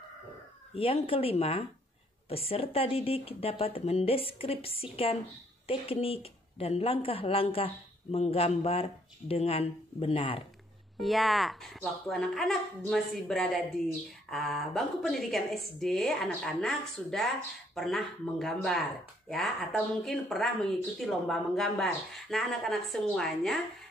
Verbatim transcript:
Yang kelima, peserta didik dapat mendeskripsikan teknik dan langkah-langkah menggambar dengan benar. Ya, waktu anak-anak masih berada di uh, bangku pendidikan S D, anak-anak sudah pernah menggambar, ya, atau mungkin pernah mengikuti lomba menggambar. Nah, anak-anak semuanya